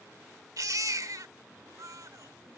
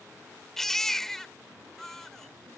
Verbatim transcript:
(no speech)